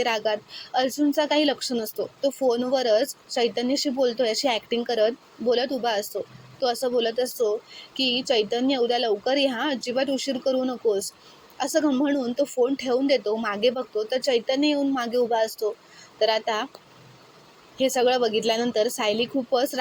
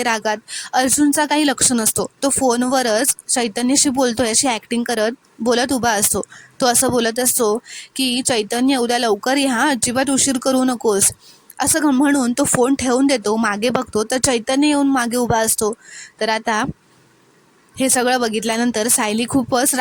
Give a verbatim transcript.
रागात अर्जुनचा काही लक्ष नसतो. तो फोनवरच चैतन्यशी बोलतोय अशी ॲक्टिंग करत बोलत उभा असतो. तो असं बोलत असतो की चैतन्य उद्या लवकर ये हां, अजिबात उशीर करू नकोस असं म्हणून तो फोन ठेवून देतो. मागे बघतो तर चैतन्य येऊन मागे उभा असतो. तर आता हे सगळं बघितल्यानंतर सायली खूपच